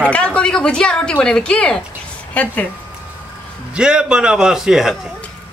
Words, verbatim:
काल कोबी के भुजिया रोटी बनेबे की हेते जे बनाबा से हेते